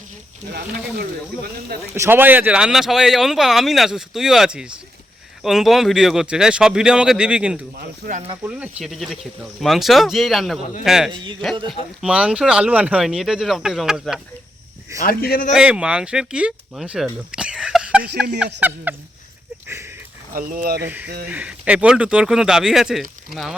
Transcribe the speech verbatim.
সবাই আছে, রান্না সবাই আছে। অনুপম আমি না, তুইও আছিস। অনুপম ভিডিও করছে, সব ভিডিও আমাকে দিবি কিন্তু। মাংস রান্না করলে না চেটে চেটে খেতে হবে। মাংস যেই রান্না করবে, হ্যাঁ মাংসের আলু আনা হয়নি, এটা হচ্ছে সবথেকে সমস্যা। আর কি জানো এই মাংসের কি, মাংসের আলু সে নিয়ে আসছে আলু। আর এই পল্টু তোর কোনো দাবি আছে না?